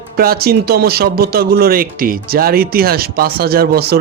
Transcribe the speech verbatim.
প্রাচীনতম সভ্যতাগুলোর একটি, যার ইতিহাস পাঁচ হাজার বছর